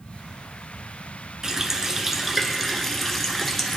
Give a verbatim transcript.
(no speech)